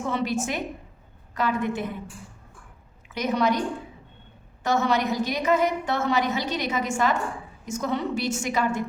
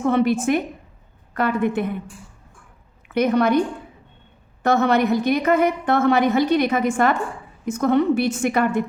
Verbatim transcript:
को हम बीच से काट देते हैं। ये हमारी त हमारी हल्की रेखा है, त हमारी हल्की रेखा के साथ इसको हम बीच से काट देते हैं।